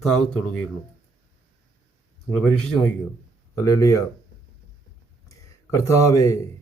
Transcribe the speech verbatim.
താവത്തുള്ളുകയുള്ളൂ. നിങ്ങൾ പരീക്ഷിച്ച് നോക്കിയോ? ഹല്ലേലൂയ. കർത്താവേ,